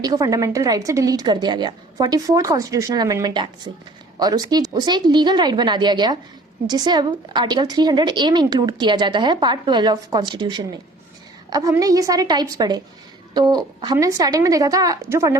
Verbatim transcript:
को fundamental right से delete कर दिया गया forty fourth constitutional amendment act से, और उसकी उसे एक लीगल राइट बना दिया गया, जिसे अब आर्टिकल थ्री हंड्रेड ए में इंक्लूड किया जाता है पार्ट ट्वेल्व ऑफ कॉन्स्टिट्यूशन में। अब हमने ये सारे टाइप्स पढ़े, तो हमने स्टार्टिंग में देखा था जो फंडामेंटल